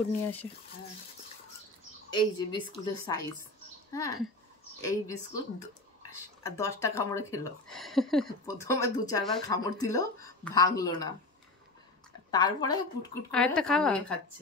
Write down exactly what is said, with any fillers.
নিয়ে আসে। এই যে বিস্কুটের সাইজ, হ্যাঁ এই বিস্কুট দশটা কামড়ে খেলো। প্রথমে দু চারবার কামড় দিল, ভাঙলো না, তারপরে পুটকুট করে খাচ্ছে।